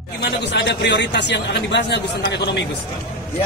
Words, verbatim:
Gimana Gus, ada prioritas yang akan dibahas nggak Gus tentang ekonomi Gus? Ya.